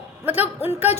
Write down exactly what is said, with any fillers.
मतलब उनका